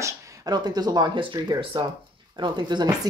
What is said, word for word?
I don't think there's a long history here, so I don't think there's any secret.